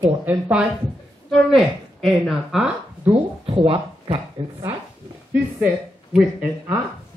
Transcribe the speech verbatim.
four, and five. Turn left. And an A, do, trois, quatre, and cinq. He said with an A,